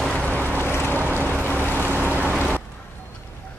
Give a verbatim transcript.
(no speech)